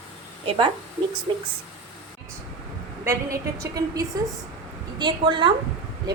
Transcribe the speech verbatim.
এবার mix mix marinated chicken pieces দিয়ে করলাম